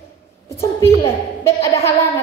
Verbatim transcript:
Sempilan, bet ada halangan.